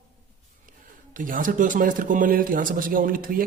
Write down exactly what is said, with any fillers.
तो यहाँ से to x minus three common ले लेते, यहाँ से बच गया ओनली थ्री एक्स।